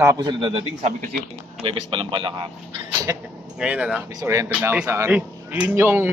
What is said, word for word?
Kahapon sila dadating, sabi kasi yung Huwebes pa lang pala ka. Ngayon na na? Disoriented na ako sa araw. Eh, yun yung